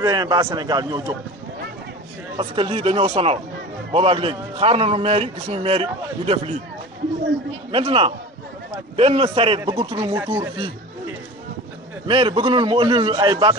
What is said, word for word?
ba Sénégal ñoo jóg parce que lii dañoo sonal boobaak léegi xaar nañu mairie gis ñu mairie ñu def lii maintenant benn sareet bëggatul mu tuur fii mairie bëgg nañu mu ëndil ñu ay bac